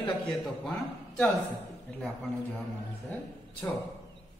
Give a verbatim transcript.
લખીએ તો પણ ચાલશે, એટલે આપણને જવાબ મળે છે છ.